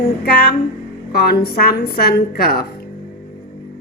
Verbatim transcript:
Income consumption curve.